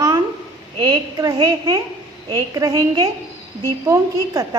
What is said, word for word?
हम एक रहे हैं, एक रहेंगे। दीपों की कतार